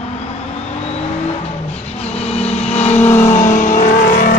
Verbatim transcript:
(no speech)